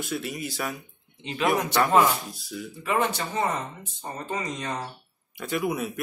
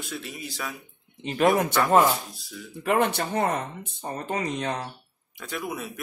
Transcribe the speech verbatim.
是林玉山。你不要乱讲话了！你不要乱讲话了！少个东尼啊！还在录呢。